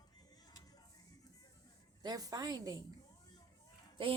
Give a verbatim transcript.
They're finding. They